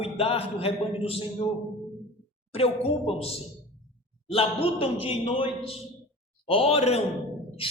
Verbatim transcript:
cuidar do rebanho do Senhor, preocupam-se, labutam dia e noite, oram,